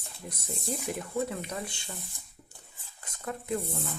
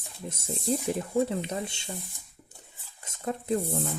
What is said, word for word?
весы. И переходим дальше к скорпиону.